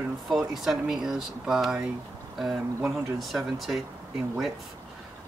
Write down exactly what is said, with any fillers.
forty centimeters by um, one hundred seventy in width,